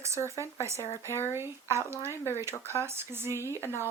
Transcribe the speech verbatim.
Serpent by Sarah Perry. Outline by Rachel Cusk. Z, a novel